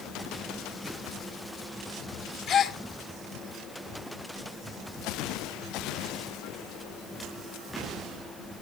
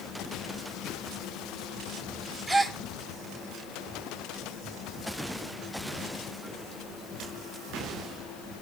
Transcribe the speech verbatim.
(no speech)